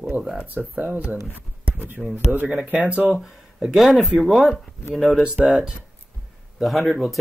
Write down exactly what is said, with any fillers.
Well, that's a thousand, which means those are going to cancel. Again, if you want, you notice that the hundred will take